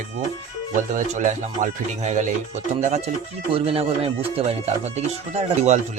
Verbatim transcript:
দেখবো বলতে বলতে চলে আসলাম, মাল ফিটিং হয়ে গেলে এই প্রথম দেখাচ্ছিল কী করবে না করবে আমি বুঝতে পারিনি, তারপর দেখি সোজা একটা ওয়াল তুলে